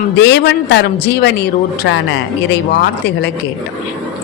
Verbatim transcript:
தேவன் தரும் ஜீவ நீர் ஊற்றான இறை வார்த்தைகளை கேட்டோம்.